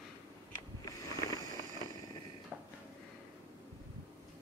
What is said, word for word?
(no speech)